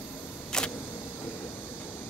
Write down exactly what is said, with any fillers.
(no speech)